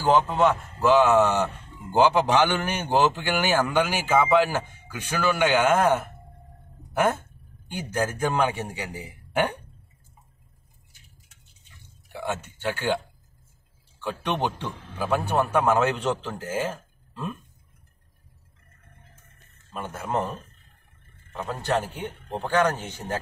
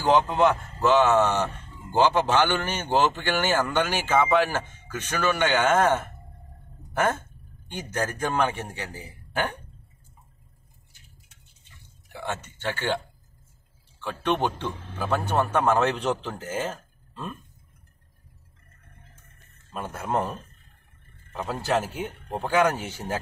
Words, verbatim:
గోప గో గోప బాలుల్ని గోపికల్ని అందరినీ కాపాడిన కృష్ణుడు ఉండగా ఈ దరిద్రం మనకెందుకండి? అది చక్కగా కట్టు బొట్టు ప్రపంచం అంతా మన వైపు చూస్తుంటే మన ధర్మం ప్రపంచానికి ఉపకారం చేసింది.